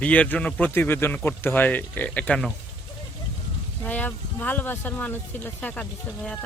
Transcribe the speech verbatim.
বিয়ের জন্য প্রতিবেদন করতে হয় কেন? ভাইয়া ভালোবাসার মানুষ ছিল, টাকা দিছে ভাইয়া।